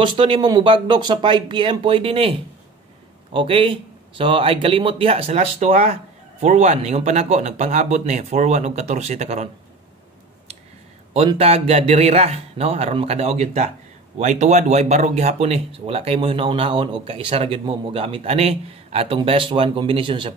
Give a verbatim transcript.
Gusto nimo mubagdok sa five p m pwede ni. Okay? So ay kalimot diha sa last two ha. four one ingon pa nako nagpang-abot ni four one ug fourteen ta karon. Untag uh, dirira no aron makadaog gyud ta. Way tuwad way barog gihapon ni. So wala kay mo naunahon og kaisa ra gyud mo mo gamit ani atong best one combination sa